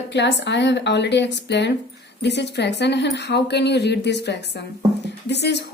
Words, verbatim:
Class, I have already explained this is fraction and how can you read this fraction. This is